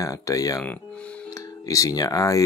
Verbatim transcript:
ada yang isinya air,